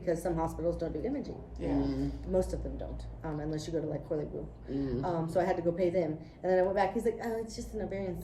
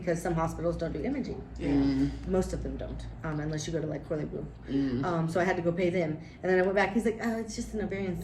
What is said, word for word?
because some hospitals don't do imaging. Mm. Most of them don't, um, unless you go to like Corley Blue. Mm. Um, so I had to go pay them. And then I went back, he's like, oh, it's just an ovarian